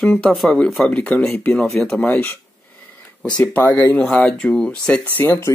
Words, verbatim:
que não está fabricando R P noventa mais, você paga aí no rádio setecentos,